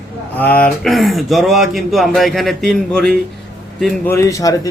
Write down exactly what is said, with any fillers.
আর জরোয়া কিন্তু আমরা এখানে তিন ভরি তিন ভরি সাড়ে তিন